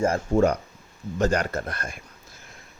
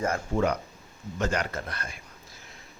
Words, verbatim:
पूरा बाजार कर रहा है।